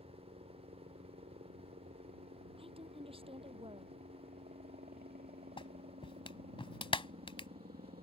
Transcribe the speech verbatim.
I don't understand a word.